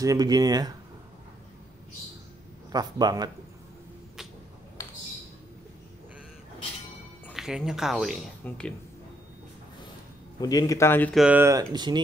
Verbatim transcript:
Ini begini ya, rough banget. Kayaknya K W mungkin. Kemudian kita lanjut ke di sini